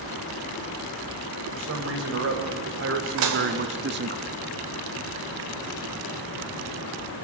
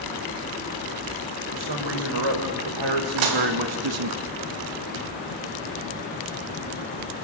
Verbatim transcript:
For some reason or other, the pirates seem very much disinclined.